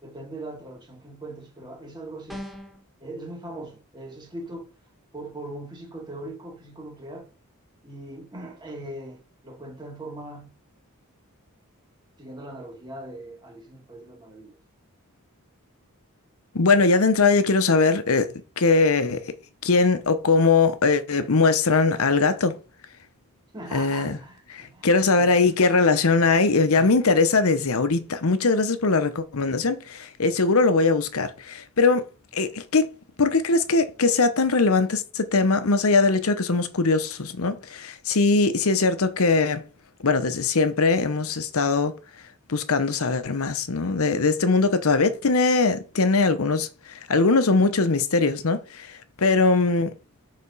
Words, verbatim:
depende de la traducción que encuentres, pero es algo así. Es muy famoso, es escrito por, por un físico teórico, físico nuclear, y eh, lo cuenta en forma, siguiendo la analogía de Alicia en el País de las Maravillas. Bueno, ya de entrada ya quiero saber eh, que, quién o cómo eh, muestran al gato. Eh, quiero saber ahí qué relación hay. eh, Ya me interesa desde ahorita. Muchas gracias por la recomendación. Eh, seguro lo voy a buscar. Pero, eh, ¿qué, por qué crees que, que sea tan relevante este tema, más allá del hecho de que somos curiosos, ¿no? Sí, sí es cierto que, bueno, desde siempre hemos estado buscando saber más, ¿no? De, de este mundo que todavía tiene, tiene algunos, algunos o muchos misterios, ¿no? Pero, mm,